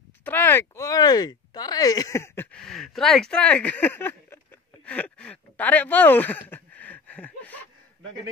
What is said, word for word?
Strike, woi, tarik. Strike, strike. Tarik, Pau.